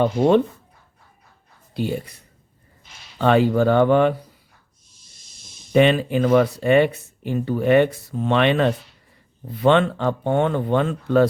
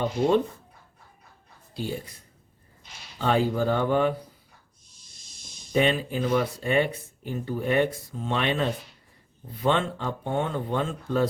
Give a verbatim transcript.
Whole D x. आई बराबर tan inverse x into x minus one upon one plus